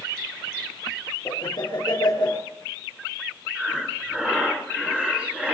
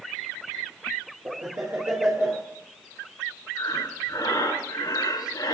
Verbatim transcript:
(no speech)